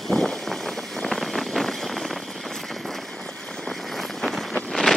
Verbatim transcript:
(no speech)